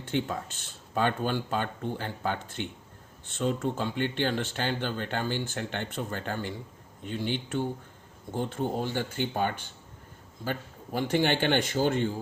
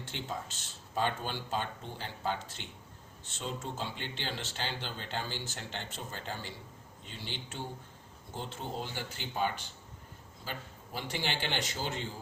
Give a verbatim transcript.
three parts, part one, part two and part three. So to completely understand the vitamins and types of vitamin, you need to go through all the three parts. But one thing I can assure you,